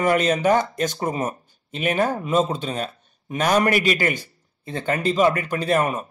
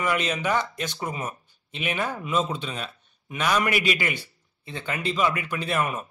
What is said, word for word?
Value இருந்தால் S கொடுக்கணும், இல்லைன்னா நோ கொடுத்துருங்க. நாமினி டீட்டெயில்ஸ் இதை கண்டிப்பாக அப்டேட் பண்ணி தான் ஆகணும்.